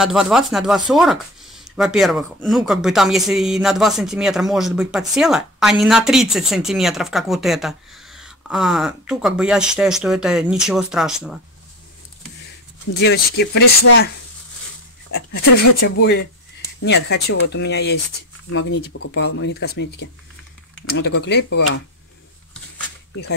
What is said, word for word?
два двадцать на два сорок, во-первых, ну, как бы там, если и на два сантиметра, может быть, подсела, а не на тридцать сантиметров, как вот это, а, то, как бы, я считаю, что это ничего страшного. Девочки, пришла отрывать обои. Нет, хочу, вот у меня есть, в Магните покупала, Магнит косметики. Вот такой клей ПВА.